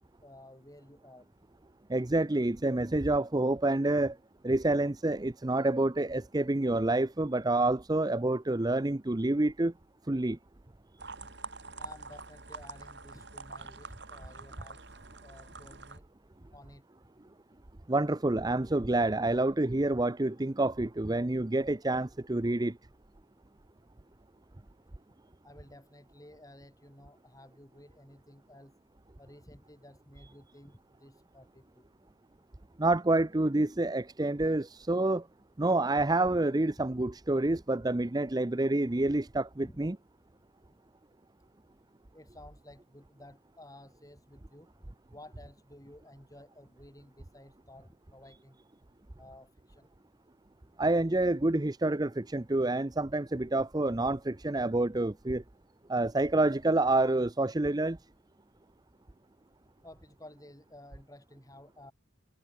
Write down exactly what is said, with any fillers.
uh, where you are. Exactly, it's a message of hope and uh, resilience. It's not about escaping your life, but also about learning to live it fully. I'm definitely adding this to my list. Uh, you have uh, sold me on it. Wonderful. I'm so glad. I love to hear what you think of it when you get a chance to read it. I will definitely uh, let you know. Have you read anything else uh, recently that's made you think this uh, deeply? Not quite to this extent. So, no, I have read some good stories, but the Midnight Library really stuck with me. It sounds like book that uh, stays with you. What else do you enjoy uh, reading besides thought-provoking uh, fiction? I enjoy a good historical fiction too, and sometimes a bit of uh, non-fiction about uh, phy- uh, psychological or uh, social knowledge. Uh, psychology is uh, interesting. How uh,